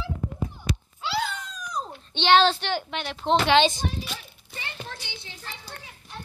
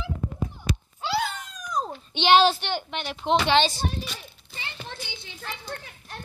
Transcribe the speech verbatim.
Oh! Yeah, let's do it by the pool, guys.